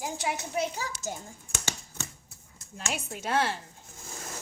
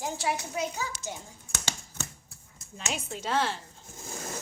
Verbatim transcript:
Then try to break up them. Nicely done.